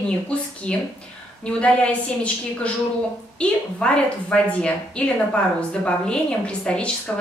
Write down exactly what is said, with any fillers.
куски, не удаляя семечки и кожуру, и варят в воде или на пару с добавлением кристаллического